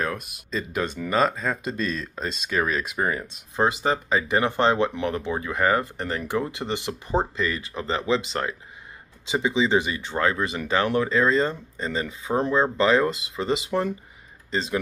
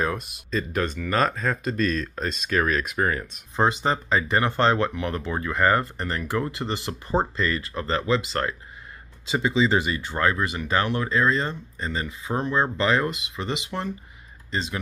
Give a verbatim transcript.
It does not have to be a scary experience. First step, identify what motherboard you have and then go to the support page of that website. Typically there's a drivers and download area, and then firmware BIOS for this one is going to